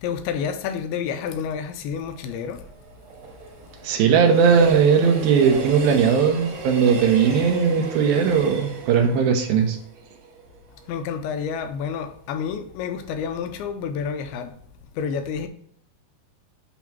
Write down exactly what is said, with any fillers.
¿Te gustaría salir de viaje alguna vez así de mochilero? Sí, la verdad es algo que tengo planeado cuando termine de estudiar o para las vacaciones. Me encantaría, bueno, a mí me gustaría mucho volver a viajar, pero ya te dije